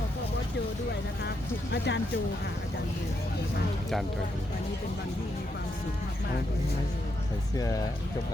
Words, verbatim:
ก็เจอด้วยนะคะอาจารย์โจค่ะอาจารย์โจอาจารย์โจวันนี้เป็นวันที่มีความสุขมากๆเลยใส่เสื้อจบ